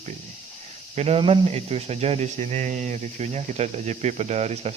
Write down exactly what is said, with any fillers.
Oke teman-teman, itu saja di sini reviewnya kita J P pada hari Selasa.